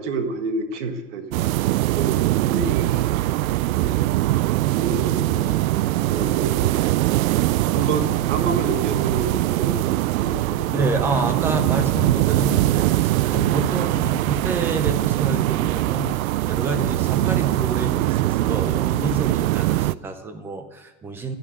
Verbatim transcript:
집을 많이 느끼는 스타일이죠. 한번 감흥을 느껴보는. 네, 아 아까 말씀드렸는데 보통 호텔에 투자할 때 여러 가지 사파리 프로그램이 있어서 인생이 가서 뭐 문신